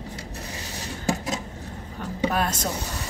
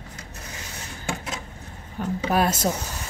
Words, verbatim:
ang pasok.